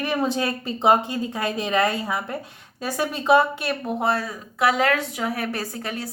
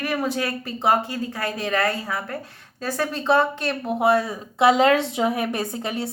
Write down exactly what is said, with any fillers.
भी मुझे एक पीकॉक ही दिखाई दे रहा है यहाँ पे। जैसे पीकॉक के बहुत कलर्स जो है बेसिकली